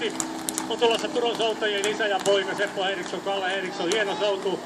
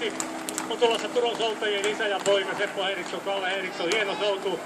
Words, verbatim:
On tulossa Turun Soltajien isä ja poika Seppo Henriksson, Kalle Henriksson, hieno soutu.